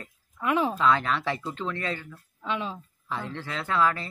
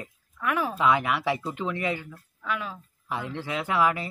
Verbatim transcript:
ആണോ? ആ ഞാൻ കൈക്കൊട്ടി പണിയായിരുന്നു. ആണോ? അതിന്റെ ശേഷമാണ്